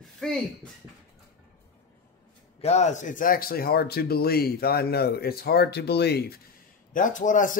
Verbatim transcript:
feet. Guys, it's actually hard to believe. I know, it's hard to believe. That's what I said.